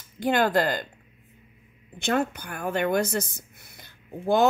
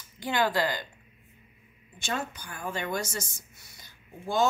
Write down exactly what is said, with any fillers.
you know, the junk pile, there was this wall